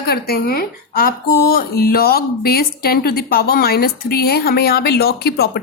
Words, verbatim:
करते हैं, आपको log base ten to the power minus three है, हमें यहाँ पे log की प्रॉपर्टी